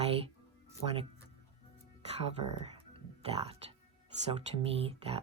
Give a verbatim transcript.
I want to cover that. So to me, that